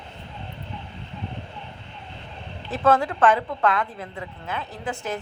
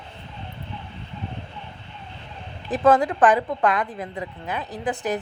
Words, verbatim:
இப்போ வந்துட்டு பருப்பு பாதி வெந்திருக்குங்க. இந்த ஸ்டேஜ்